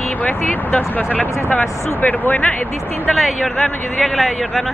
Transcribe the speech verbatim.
Y voy a decir dos cosas, la pizza estaba súper buena, es distinta a la de Giordano, yo diría que la de Giordano